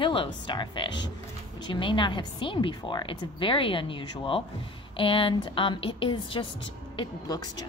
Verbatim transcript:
pillow starfish, which you may not have seen before. It's very unusual, and um, it is just, it looks just